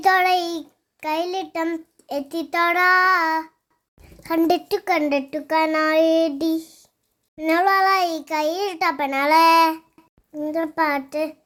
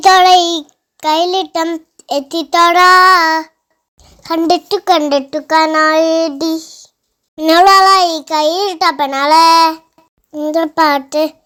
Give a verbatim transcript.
തളൈ കയ്യിലിട്ടം എത്തിത്തോടാ കണ്ടിട്ടു കണ്ടിട്ടു കനാടി പിന്നോളായി കയ്യിലിട്ടപ്പനാളെ എന്താ പാട്ട്